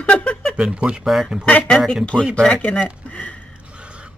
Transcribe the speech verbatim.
Been pushed back and pushed back and pushed back. Checking it.